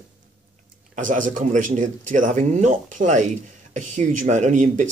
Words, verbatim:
as, as a combination together, having not played a huge amount, only in bits